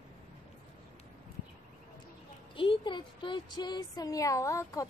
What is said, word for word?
И третото е, че съм яла кот